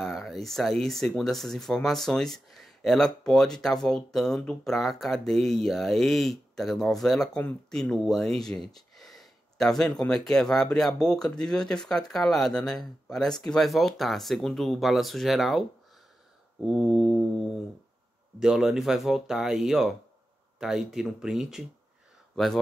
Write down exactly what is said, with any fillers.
Isso aí, segundo essas informações, ela pode estar tá voltando para a cadeia. Eita, a novela continua, hein, gente? Tá vendo como é que é? Vai abrir a boca, não devia ter ficado calada, né? Parece que vai voltar. Segundo o balanço geral, o Deolane vai voltar aí, ó. Tá aí, tira um print. Vai voltar.